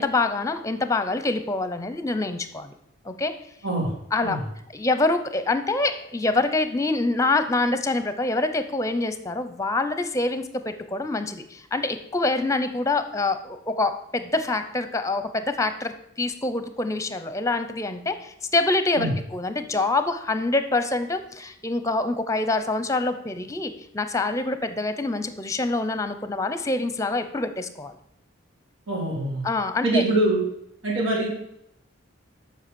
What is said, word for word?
ఎంత భాగానం ఎంత భాగాలకు వెళ్ళిపోవాలనేది నిర్ణయించుకోవాలి. ఓకే, అలా ఎవరు అంటే ఎవరికైతే నా నా అండర్స్టాండింగ్ ప్రకారం ఎవరైతే ఎక్కువ ఎర్న్ చేస్తారో వాళ్ళది సేవింగ్స్గా పెట్టుకోవడం మంచిది. అంటే ఎక్కువ ఎర్న్ అని కూడా ఒక పెద్ద ఫ్యాక్టర్ ఒక పెద్ద ఫ్యాక్టర్ తీసుకోకూడదు కొన్ని విషయాల్లో. ఎలాంటిది అంటే స్టెబిలిటీ ఎవరికి ఎక్కువ ఉంది అంటే జాబ్ హండ్రెడ్ పర్సెంట్ ఇంకా ఇంకొక ఐదు ఆరు సంవత్సరాల్లో పెరిగి నాకు శాలరీ కూడా పెద్దగా అయితే నేను మంచి పొజిషన్లో ఉన్నాను అనుకున్న వాళ్ళు సేవింగ్స్ లాగా ఎప్పుడు పెట్టేసుకోవాలి. అంటే ఇప్పుడు అంటే మరి